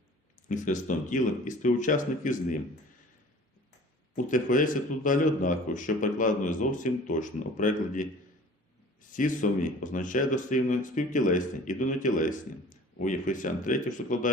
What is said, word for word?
із Христом тілом і співучасник з Ним. У Тефеесі тут далі однаково, що перекладено зовсім точно. У перекладі «сісомі» означає дослівно співтілесні і донотілесні. У Єфесян три, що складає